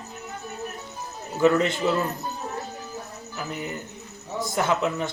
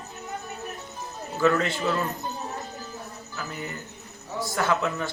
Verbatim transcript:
गरुडेश्वरून आम्ही सहा पन्नास